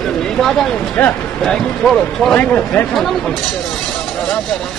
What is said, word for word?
छोड़ो छोड़ो